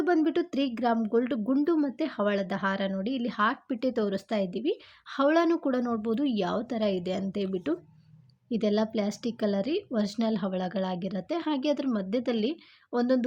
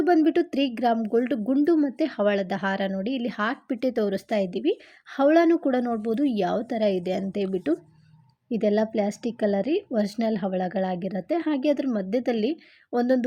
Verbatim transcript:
ಬಂದ್ಬಿಟ್ಟು three gram gold ಗುಂಡು ಮತ್ತು ಹವಳದ ಹಾರ ನೋಡಿ ಇಲ್ಲಿ ಹಾಕ್ಬಿಟ್ಟೆ ತೋರಿಸ್ತಾ ಇದ್ದೀವಿ. ಹವಳನೂ ಕೂಡ ನೋಡ್ಬೋದು ಯಾವ ಥರ ಇದೆ ಅಂತೇಳ್ಬಿಟ್ಟು. ಇದೆಲ್ಲ ಪ್ಲಾಸ್ಟಿಕ್ ಕಲರಿ ಒರಿಜಿನಲ್ ಹವಳಗಳಾಗಿರುತ್ತೆ. ಹಾಗೆ ಅದ್ರ ಮಧ್ಯದಲ್ಲಿ ಒಂದೊಂದು